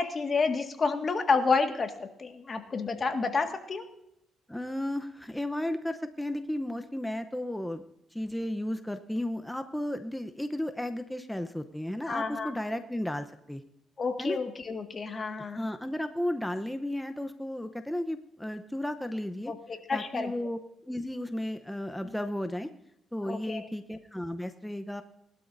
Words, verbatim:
चीज़ है जिसको हम लोग अवॉइड कर सकते हैं? आप कुछ बता बता सकती हो? अ, अवॉइड कर सकते हैं देखिए मोस्टली मैं तो चीज़ें यूज़ करती हूँ। आप द एक जो एग के शेल्स होते हैं, है ना? हाँ, आप उसको हाँ। डायरेक्ट नहीं डाल सकते, है ओके, ना? Okay, okay. हाँ, हाँ। हाँ, अगर आपको वो डालने भी हैं तो उसको कहते हैं ना कि अ, चूरा कर लीजिए ओके, क्रश ताकि करके। वो ईज़ी उसमें अ, ऑब्ज़र्व हो जाएँ, तो ओके, ये ठीक है, हाँ, बेस्ट रहेगा।